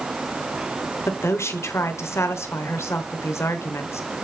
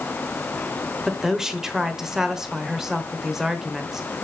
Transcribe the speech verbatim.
But though she tried to satisfy herself with these arguments,